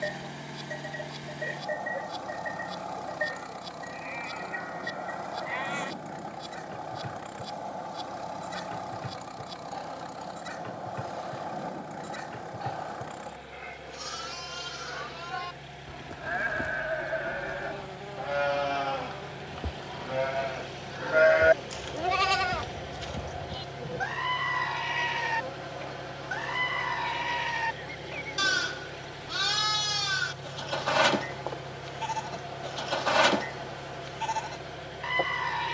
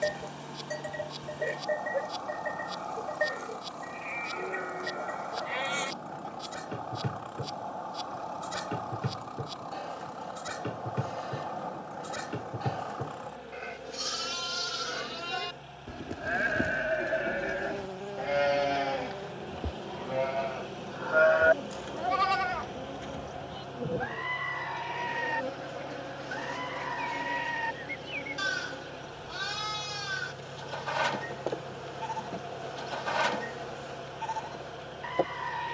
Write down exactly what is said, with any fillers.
(no speech)